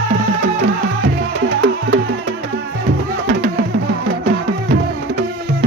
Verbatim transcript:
(no speech)